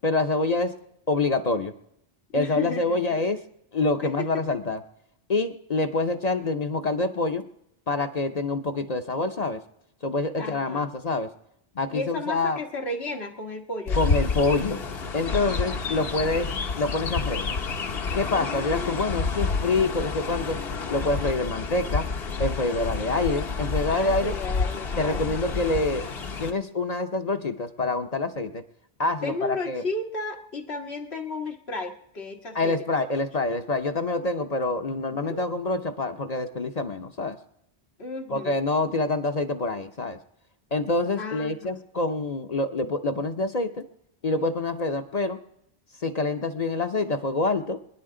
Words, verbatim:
pero la cebolla es obligatorio. El sabor de la cebolla es lo que más va a resaltar. Y le puedes echar del mismo caldo de pollo para que tenga un poquito de sabor, ¿sabes? Se lo puedes echar a la masa, ¿sabes? Aquí esa se usa masa que se rellena con el pollo. Con el pollo. Entonces lo puedes, lo pones a freír. ¿Qué pasa? Dirás tú, bueno, es que es frito, no sé cuánto. Lo puedes freír de manteca, en freidora de aire. En freidora de aire te recomiendo que le... Tienes una de estas brochitas para untar el aceite. Hazlo tengo para brochita que... y también tengo un spray que echa aceite. El spray, el spray, el spray. Yo también lo tengo, pero normalmente hago con brocha para... porque desperdicia menos, ¿sabes? Uh-huh. Porque no tira tanto aceite por ahí, ¿sabes? Entonces ah. le echas con... Lo, le, lo pones de aceite y lo puedes poner a freír, pero si calientas bien el aceite a fuego alto,